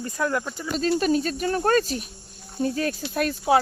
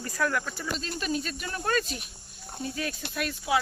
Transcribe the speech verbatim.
বিশাল ব্যাপার। চলো দিন তো নিজের জন্য করেছি, নিজে এক্সারসাইজ কর